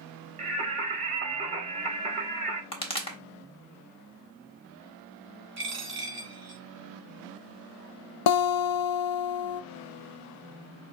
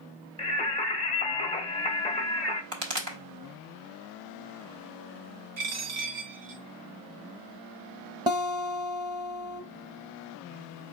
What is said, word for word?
(no speech)